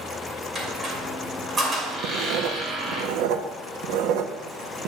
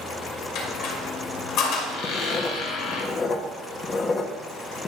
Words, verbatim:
(no speech)